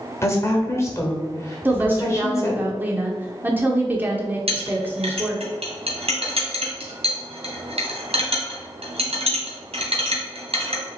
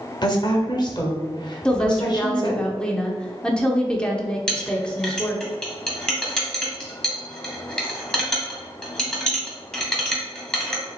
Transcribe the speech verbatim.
As Abner spoke, Sylvester dallied about Lena until he began to make mistakes in his work.